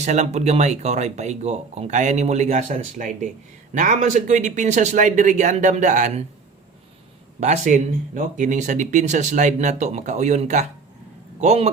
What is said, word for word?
Isa lang pud gamay ikaw ray paigo. Kung kaya nimo ligasan slide eh. Naaman sad koy dipinsa slide diri giandam daan. Basin, no? Kining sa dipinsa slide na to makauyon ka. Kung